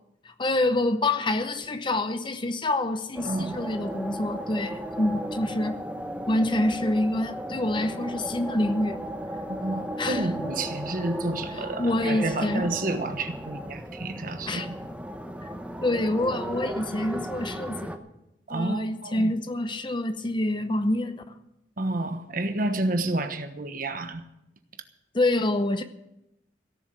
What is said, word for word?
我有一个帮孩子去找一些学校信息之类的工作，对，嗯，就是完全是一个对我来说是新的领域。那你以前是做什么的？我以前好像是完全不一样，听你这样说。对，我我以前是做设计的，哦我以前是做设计网页的。哦，哎，那真的是完全不一样啊。对哦，我就